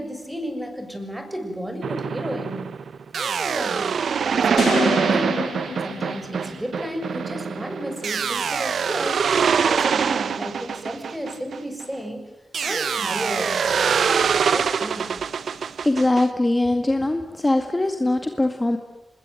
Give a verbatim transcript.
the ceiling like a dramatic Bollywood heroine. Sometimes he's replying to just one message instead of like it's self-care simply saying, I'm tired. Exactly, and you know, self care is not a performance.